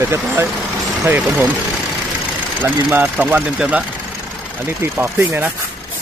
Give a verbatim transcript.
เรียบร้อยพระเอกของผมรันยินมาสองวันเต็มๆแล้วอันนี้ตีปอกซิ่งเลยนะ